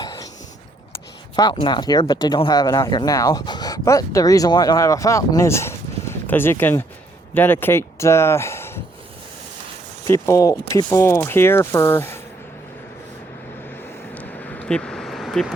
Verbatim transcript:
fountain out here, but they don't have it out here now. But the reason why I don't have a fountain is because you can dedicate uh, people people here for pe- people